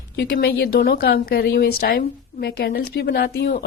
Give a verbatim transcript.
क्योंकि मैं ये दोनों काम कर रही हूँ इस टाइम। मैं कैंडल्स भी बनाती हूँ